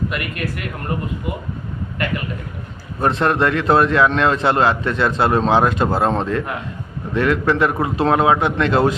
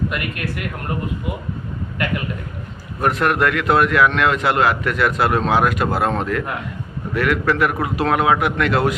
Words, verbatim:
तरीके से हम लोग उसको टॅकल करेंगे। बरं सर, दैनिकतवार जे अन्याय चालू आहे, अत्याचार चालू आहे महाराष्ट्र भरामध्ये, दैनिकपर्यंत तुम्हाला वाटत नाही का